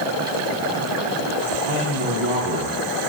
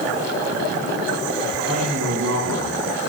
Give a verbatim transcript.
Hang your